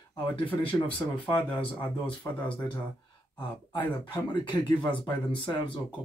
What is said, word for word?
Our definition of single fathers are those fathers that are uh, either primary caregivers by themselves or